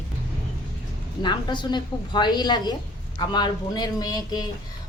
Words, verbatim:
নামটা শুনে খুব ভয়ই লাগে। আমার বোনের মেয়েকে